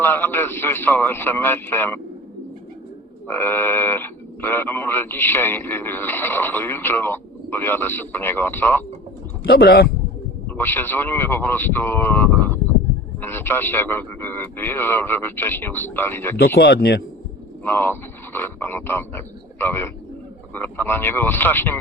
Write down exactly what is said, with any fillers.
adres wysłał es em esem, e, to może dzisiaj albo jutro podjadę sobie po niego, co? Dobra. Bo się dzwonimy po prostu w międzyczasie, jak wyjeżdżał, żeby wcześniej ustalić jakieś... Dokładnie. No, panu tam, jak prawie, pana nie było. Strasznie mi